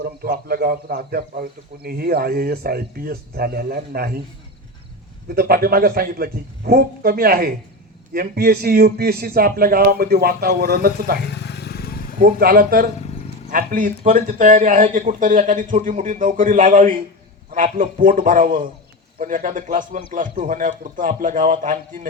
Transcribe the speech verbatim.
परंतु आपल्या गावातून अद्याप कोणीही I A S I P S झालेला नाही. मी तर पाठीमागे सांगितलं की खूप कमी आहे. M P S C U P S सीचं आपल्या गावामध्ये वातावरणच नाही. खूप झालं तर आपली इथपर्यंत तयारी आहे की कुठंतरी एखादी छोटी मोठी नोकरी लागावी आणि आपलं पोट भरावं, पण एखादं क्लास वन क्लास टू होण्यापुरतं आपल्या गावात आणखी